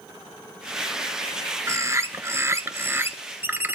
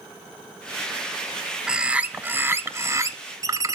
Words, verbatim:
(no speech)